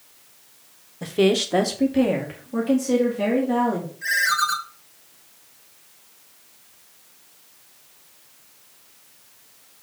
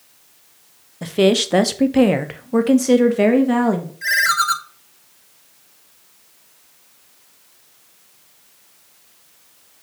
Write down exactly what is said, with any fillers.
The fish thus prepared were considered very valuable.